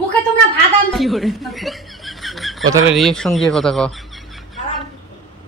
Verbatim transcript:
মুখে তোমরা ভাত আনছো কি করে কথাটা রিঅ্যাকশন দিয়ে কথা কও